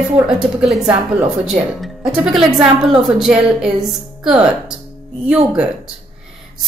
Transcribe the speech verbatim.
Therefore, a typical example of a gel. A typical example of a gel is curd, yogurt.